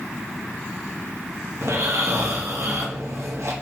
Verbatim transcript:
(no speech)